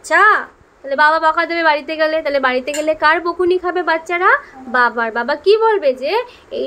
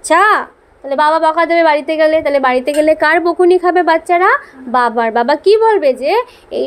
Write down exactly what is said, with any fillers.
চা? তাহলে বাবা বকা দেবে বাড়িতে গেলে, তাহলে বাড়িতে গেলে কার বকুনি খাবে বাচ্চারা? বাবার। বাবা কি বলবে যে এই